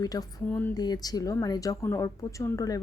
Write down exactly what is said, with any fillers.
দুইটা ফোন দিয়েছিল, মানে যখন ওর প্রচণ্ড লেভেল